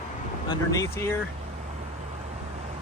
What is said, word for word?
underneath here.